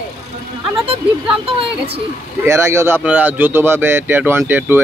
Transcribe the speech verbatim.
আমরা তো বিভ্রান্ত হয়ে গেছি। এর আগেও তো আপনারা যৌথভাবে টেট ওয়ান টেট টু